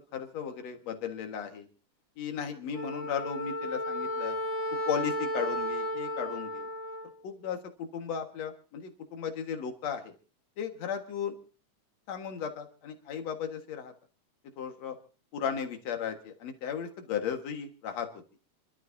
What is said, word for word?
खर्च वगैरे बदललेला आहे, की नाही मी म्हणून राहिलो, मी त्याला सांगितलंय, तू पॉलिसी काढून घे, हे काढून घे. तर खूपदा असं कुटुंब आपल्या म्हणजे कुटुंबाचे जे लोकं आहे, ते घरात येऊन सांगून जातात आणि आई-बाबा जसे राहतात, ते थोडंसं पुराणे विचारायचे आणि त्यावेळेस तर गरजही राहत होती.